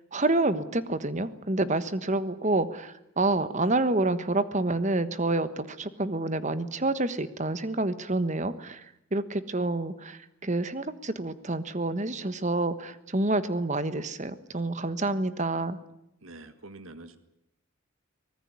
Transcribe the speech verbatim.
활용을 못 했거든요. 근데 말씀 들어보고 '아 아날로그랑 결합하면은 저의 어떤 부족한 부분에 많이 채워질 수 있다.'는 생각이 들었네요. 이렇게 좀 그 생각지도 못한 조언해 주셔서 정말 도움 많이 됐어요. 너무 감사합니다. 네. 고민 나눠 주